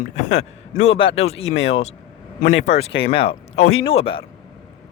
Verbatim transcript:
knew about those emails when they first came out. Oh, he knew about them.